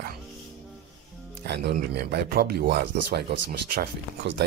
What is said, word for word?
I don't remember. I probably was. That's why I got so much traffic, because